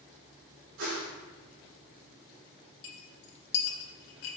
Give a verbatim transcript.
(no speech)